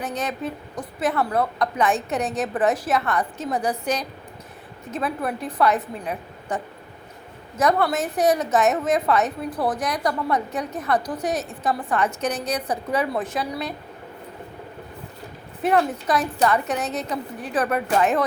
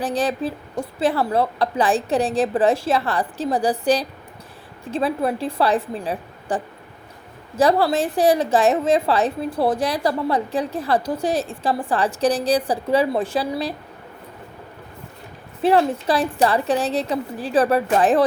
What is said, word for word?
करेंगे, फिर उस पर हम लोग अप्लाई करेंगे ब्रश या हाथ की मदद से तकरीबन पच्चीस मिनट तक। जब हमें इसे लगाए हुए पाँच मिनट हो जाएं तब हम हल्के हल्के हाथों से इसका मसाज करेंगे सर्कुलर मोशन में। फिर हम इसका इंतज़ार करेंगे कंप्लीट तौर पर ड्राई हो